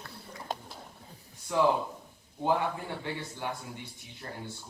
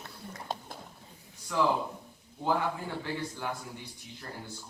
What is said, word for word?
So, what have been the biggest lesson this teacher in the school